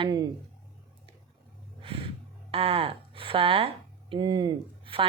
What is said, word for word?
F A F N